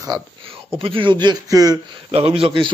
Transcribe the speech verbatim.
On peut toujours dire que la remise en question